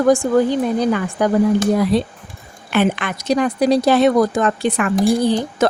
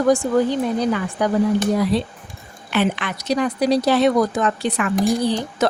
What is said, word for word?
सुबह सुबह ही मैंने नाश्ता बना लिया है एंड आज के नाश्ते में क्या है वो तो आपके सामने ही है। तो